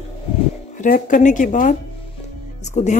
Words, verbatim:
rap करने के बाद इसको ध्यान